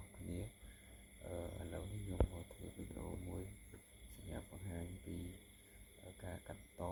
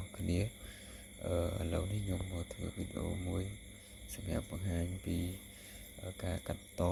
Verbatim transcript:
គ្នាឥឡូវនេះខ្ញុំមកធ្វើវីដេអូមួយសម្រាប់បង្ហាញពីការកាត់ត